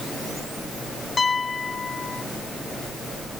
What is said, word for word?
(no speech)